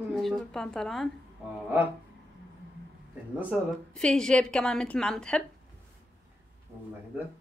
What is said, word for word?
شوف البنطلون. اه النصر فيه جيب كمان مثل ما عم تحب. والله ده